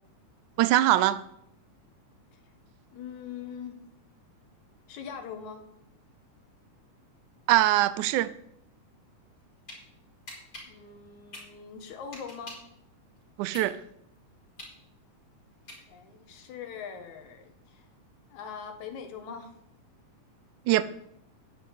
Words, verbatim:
我想好了。嗯，是亚洲吗？啊、不是。嗯，是欧洲吗？不是。哎是呃北美洲吗？也